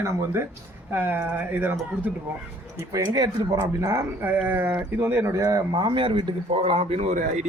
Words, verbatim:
நம்ம வந்து இதை நம்ம கொடுத்துட்ருப்போம். இப்போ எங்கே எடுத்துகிட்டு போகிறோம் அப்படின்னா, இது வந்து என்னுடைய மாமியார் வீட்டுக்கு போகலாம் அப்படின்னு ஒரு ஐடியா.